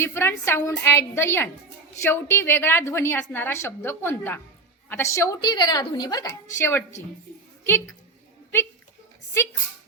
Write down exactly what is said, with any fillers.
Different sound at the end. शेवटी वेगळा ध्वनी असणारा शब्द कोणता? आता शेवटी वेगळा ध्वनी बरं काय, शेवटची. किक, पिक, सिक,